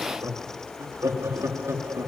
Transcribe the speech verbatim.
(no speech)